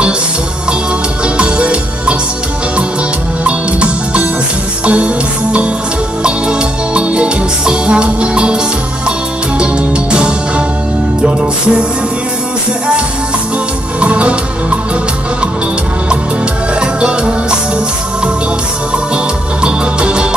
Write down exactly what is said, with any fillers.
Yo no sé vivir dulce esto, me conoces,